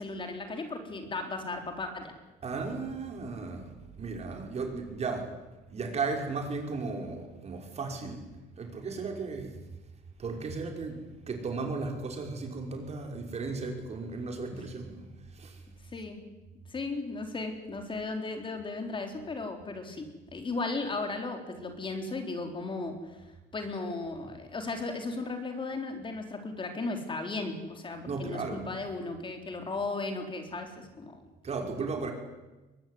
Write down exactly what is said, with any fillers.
celular en la calle porque da, vas a dar papaya. Ah, mira, yo ya, y acá es más bien como, como fácil. ¿Por qué será que, por qué será que, que tomamos las cosas así con tanta diferencia con, en una sola expresión? Sí, sí, no sé, no sé de dónde, de dónde vendrá eso, pero, pero sí. Igual ahora lo, pues lo pienso y digo como, pues no, o sea, eso, eso es un reflejo de, de nuestra cultura que no está bien, o sea, porque no, claro. no es culpa de uno que, que lo roben o que, ¿sabes? Es como... Claro, tu culpa por...